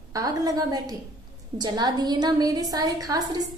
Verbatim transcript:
आग लगा बैठे, जला दिए ना मेरे सारे खास रिश्ते।